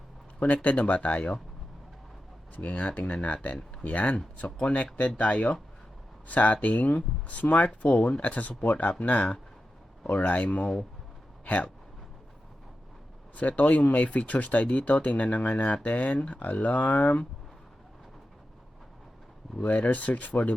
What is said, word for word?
Connected na ba tayo? Sige nga, tingnan natin. Yan. So, connected tayo sa ating smartphone at sa support app na Oraimo Health. So, ito yung may features tayo dito. Tingnan na nga natin. Alarm. Weather search for the